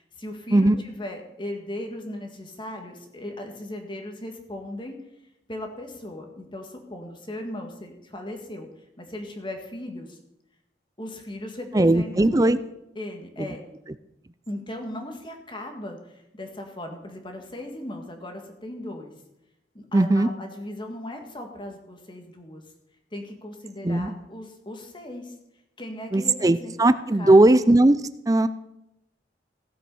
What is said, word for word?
Se o filho Uhum. tiver herdeiros necessários, e- esses herdeiros respondem pela pessoa. Então, supondo, seu irmão se- faleceu, mas se ele tiver filhos, os filhos É, ele tem representam dois. ele. Ele É. tem dois filhos. Então, não se acaba dessa forma. Por exemplo, eram seis irmãos, agora você tem dois. A, a- Uhum. a divisão não é só para vocês duas. Tem que Sim. considerar os, os seis. Quem é que Os seis, representa só que a casa. dois não estão